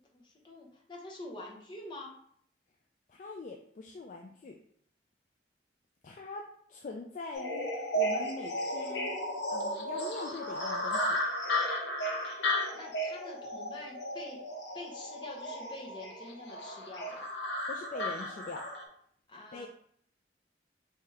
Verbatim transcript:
不是动物，那它是玩具吗？它也不是玩具，它存在于我们每天呃要面对的一样东西。那它的同伴被被吃掉，就是被人真正的吃掉了？不是被人吃掉，被